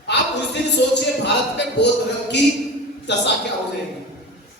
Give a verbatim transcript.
आप उस दिन सोचिए भारत में बौद्ध धर्म की दशा क्या हो जाएगी।